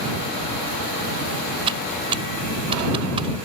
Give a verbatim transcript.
(no speech)